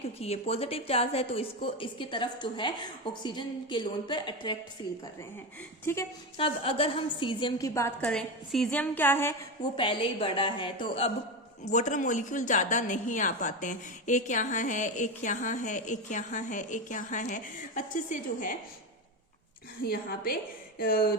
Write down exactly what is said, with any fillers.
क्योंकि ये positive charge है तो इसको इसकी तरफ जो है ऑक्सीजन के लोन पर अट्रैक्ट फील कर रहे हैं। ठीक है, अब अगर हम सीजियम की बात करें, सीजियम क्या है, वो पहले ही बड़ा है तो अब वाटर मॉलिक्यूल ज़्यादा नहीं आ पाते हैं, एक यहाँ है, एक यहाँ है, एक यहाँ है, एक यहाँ है, अच्छे से जो है यहाँ पे